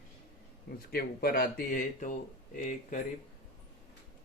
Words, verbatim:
उसके ऊपर आती है तो एक करीब